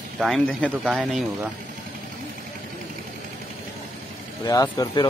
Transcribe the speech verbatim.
Time देंगे तो काहे नहीं होगा, प्रयास करते रहो।